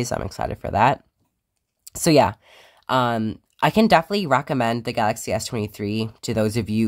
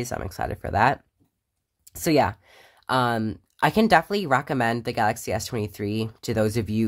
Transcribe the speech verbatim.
So I'm excited for that. So yeah, um, I can definitely recommend the Galaxy S twenty-three to those of you